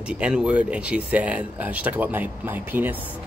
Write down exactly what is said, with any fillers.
the N word, and she said uh, she talked about my my penis.